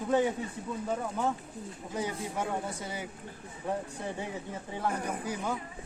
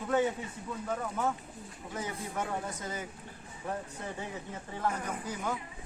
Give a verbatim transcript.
Play fi sibun baru mo. Play fi baru ada selek. Saya dek ingat trilang jongki mo.